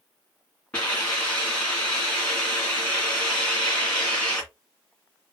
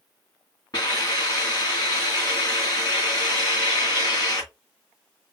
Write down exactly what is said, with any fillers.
(no speech)